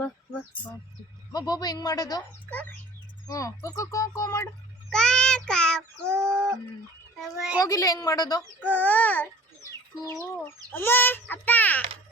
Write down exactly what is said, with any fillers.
ಬಾಬು ಹೆಂಗ್ ಮಾಡೋದು? ಹ್ಮ್ ಕೋ ಕೋ ಕೋ ಮಾಡು. ಕೋಗಿಲೆ ಹೆಂಗ್ ಮಾಡೋದು?